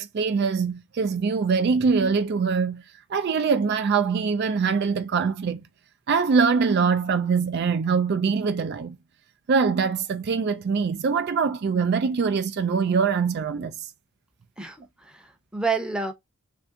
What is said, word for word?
explain his his view very clearly to her. I really admire how he even handled the conflict. I have learned a lot from his end, how to deal with the life. Well, that's the thing with me. So, what about you? I'm very curious to know your answer on this. Well, uh,